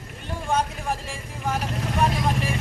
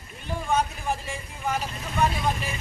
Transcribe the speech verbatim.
ఇల్లు వాకిలి వదిలేసి వాళ్ళ కుటుంబాన్ని వదిలేసి